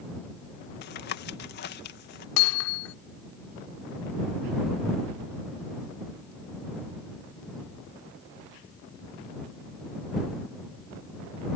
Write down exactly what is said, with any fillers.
(no speech)